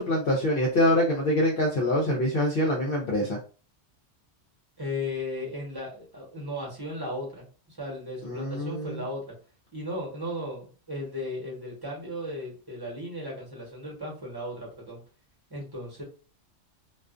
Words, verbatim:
Plantación y este de ahora que no te quieren cancelar los servicios han sido en la misma empresa. Eh, en la, no, ha sido en la otra. O sea, el de suplantación mm. fue en la otra. Y no, no, no. El, de, el del cambio de, de la línea y la cancelación del plan fue en la otra, perdón. Entonces,